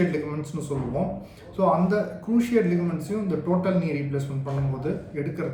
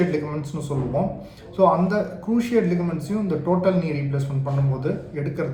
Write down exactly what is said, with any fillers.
லிகமெண்ட்ஸ்னு சொல்லுவோம். ஸோ அந்த க்ரூஷியேட் லிகமெண்ட்ஸையும் இந்த டோட்டல் நீ ரீப்ளேஸ்மெண்ட் பண்ணும்போது எடுக்கிறது